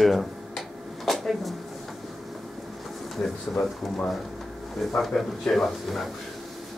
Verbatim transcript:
Exact. Să văd cum le fac pentru ceilalți în acuși.